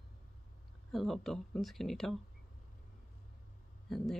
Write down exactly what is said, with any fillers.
I love dolphins, can you tell? And they